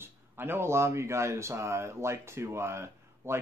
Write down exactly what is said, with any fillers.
I know a lot of you guys uh, like to uh, like